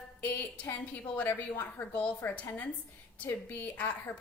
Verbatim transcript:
eight, ten people, whatever you want her goal for attendance, to be at her